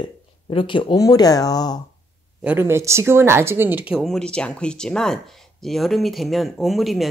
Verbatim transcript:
이렇게 오므려요. 여름에 지금은 아직은 이렇게 오므리지 않고 있지만 이제 여름이 되면 오므리면